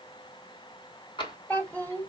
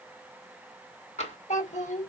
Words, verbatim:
Daddy.